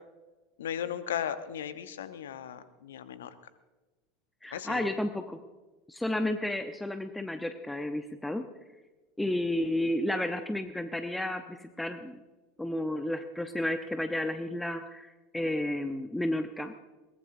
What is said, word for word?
No he ido nunca ni a Ibiza ni a, ni a Menorca. ¿Has Ah, yo ido? tampoco. Solamente, solamente Mallorca he visitado. Y la verdad es que me encantaría visitar, como la próxima vez que vaya a las islas, eh, Menorca.